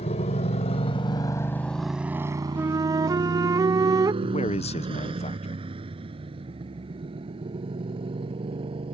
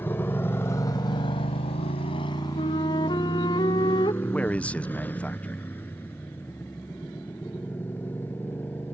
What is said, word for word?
Where is his manufacturing?